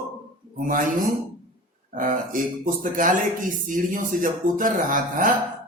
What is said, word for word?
हुमायूं एक पुस्तकालय की सीढ़ियों से जब उतर रहा था